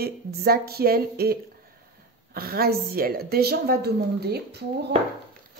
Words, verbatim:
Zakiel et Raziel. Déjà, on va demander pour